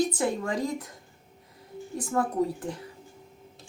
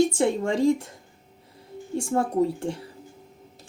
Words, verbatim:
Варіть і смакуйте.